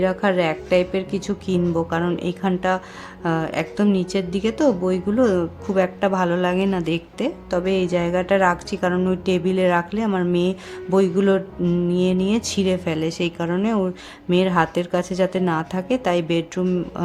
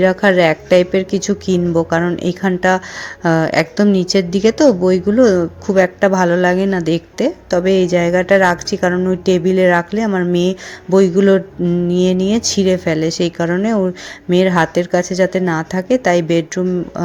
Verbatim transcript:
রাখার র্যাক টাইপের কিছু কিনবো, কারণ এইখানটা একদম নিচের দিকে তো বইগুলো খুব একটা ভালো লাগে না দেখতে। তবে এই জায়গাটা রাখছি কারণ ওই টেবিলে রাখলে আমার মেয়ে বইগুলো নিয়ে নিয়ে ছিঁড়ে ফেলে, সেই কারণে ওর মেয়ের হাতের কাছে যাতে না থাকে তাই বেডরুম